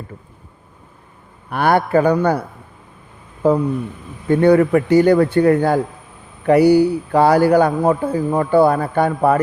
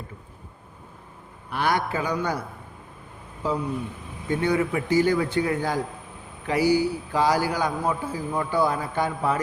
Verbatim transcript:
ആ കിടന്ന് ഇപ്പം പിന്നെ ഒരു പെട്ടിയിൽ വെച്ച് കഴിഞ്ഞാൽ കൈ കാലുകൾ അങ്ങോട്ടോ ഇങ്ങോട്ടോ അനക്കാൻ പാടി